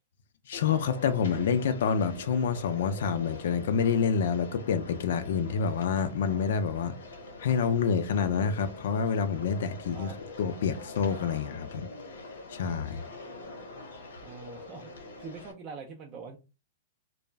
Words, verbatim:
ชอบครับแต่ผมมันเล่นแค่ตอนแบบช่วงมสองมสามหลังจากนั้นก็ไม่ได้เล่นแล้วแล้วก็เปลี่ยนไปกีฬาอื่นที่แบบว่ามันไม่ได้แบบว่าให้เราเหนื่อยขนาดนั้นนะครับเพราะว่าเวลาผมเล่นแต่ทีก็ตัวเปียกโซกอะไรอย่างเงี้ยครับผมใช่อ๋อคือไม่ชอบกีฬาอะไรที่มันแบบว่า